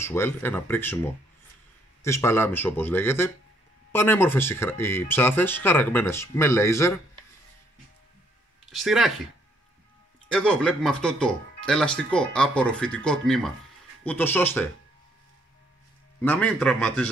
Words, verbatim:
swell, ένα πρίξιμο της παλάμης όπως λέγεται. Πανέμορφες οι ψάθες, χαραγμένες με λέιζερ. Στη ράχη. Εδώ βλέπουμε αυτό το ελαστικό απορροφητικό τμήμα, ούτως ώστε να μην τραυματίζεται